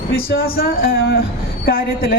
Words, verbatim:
വിശ്വാസ കാര്യത്തിൽ